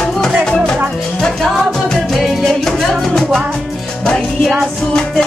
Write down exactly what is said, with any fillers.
O decorar da calma vermelha e o mel no ar. Bahia Azul.